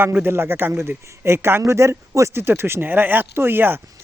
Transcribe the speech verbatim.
কাংড়ুদের লাগা কাংড়ুদের এই কাংড়ুদের অস্তিত্ব ঠুস না, এরা এত ইয়া